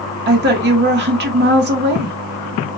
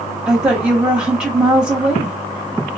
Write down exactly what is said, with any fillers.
I thought you were a hundred miles away.